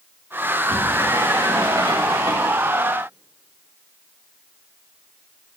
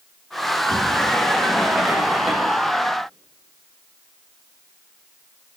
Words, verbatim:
(no speech)